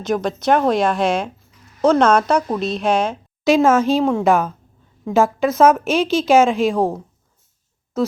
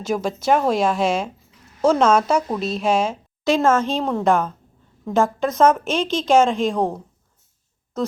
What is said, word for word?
ਜੋ ਬੱਚਾ ਹੋਇਆ ਹੈ ਉਹ ਨਾ ਤਾਂ ਕੁੜੀ ਹੈ ਤੇ ਨਾ ਹੀ ਮੁੰਡਾ। ਡਾਕਟਰ ਸਾਹਿਬ ਇਹ ਕੀ ਕਹਿ ਰਹੇ ਹੋ?